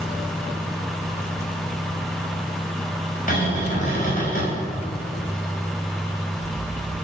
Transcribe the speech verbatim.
(no speech)